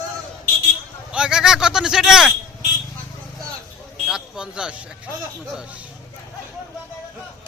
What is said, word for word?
ওই কাকা কত নিছে এটা? সাত পঞ্চাশ একশো পঞ্চাশ।